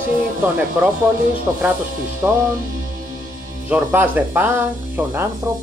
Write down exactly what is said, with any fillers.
Το Νεκρόπολη, το κράτος πιστών, Ζορμπάς δε Πανκ, τον άνθρωπο.